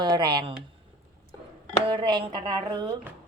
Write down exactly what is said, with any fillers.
meringue meringue kara rứ